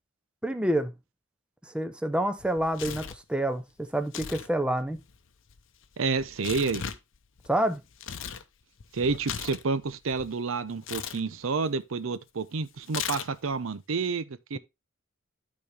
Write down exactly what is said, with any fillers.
Primeiro, você você dá uma selada aí na costela. Você sabe o que que é selar, né? É, sei aí. Sabe? Sei, tipo, você põe a costela do lado um pouquinho só, depois do outro pouquinho, costuma passar até uma manteiga, que...